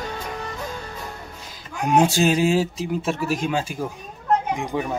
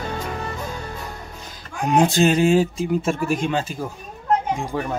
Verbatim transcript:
म चाहिँ हेरेँ तिमी तर्कदेखि माथिको भ्यू पोइन्टमा